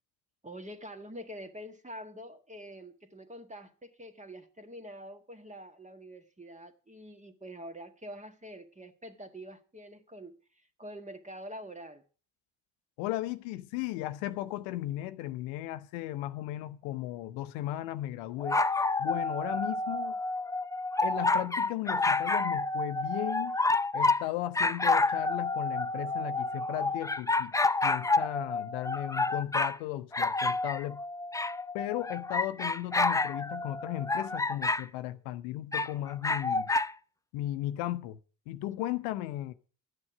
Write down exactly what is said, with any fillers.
Oye, Carlos, me quedé pensando eh, que tú me contaste que, que habías terminado pues la, la universidad y, y, pues ahora, ¿qué vas a hacer? ¿Qué expectativas tienes con, con el mercado laboral? Hola Vicky, sí, hace poco terminé, terminé hace más o menos como dos semanas, me gradué. Bueno, ahora mismo en las prácticas universitarias me fue bien, he estado haciendo charlas con la empresa en la que hice práctica que qui- piensa darme un contrato de auxiliar contable, pero he estado teniendo otras entrevistas con otras empresas como que para expandir un poco más mi, mi, mi campo. Y tú cuéntame,